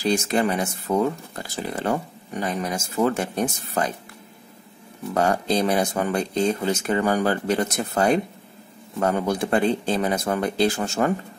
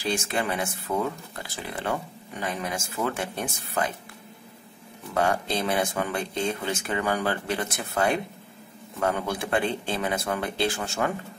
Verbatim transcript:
three square minus four কাটা চলে গেল nine minus four that means five বা a minus one by a whole square এর মান বের হচ্ছে five বা আমরা বলতে পারি a minus one by a সমান